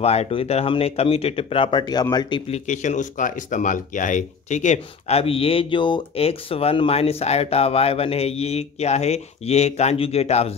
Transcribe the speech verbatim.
Y to. इधर हमने commutative property of multiplication उसका इस्तेमाल किया है। ठीक है, अब ये जो x one minus iota Y one है ये क्या है, ये कॉन्जुगेट ऑफ